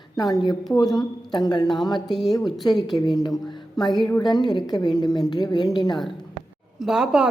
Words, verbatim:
நான் எப்போதும் தங்கள் நாமத்தையே உச்சரிக்க வேண்டும், மகிழ்வுடன் இருக்க வேண்டும் என்று வேண்டினார். பாபா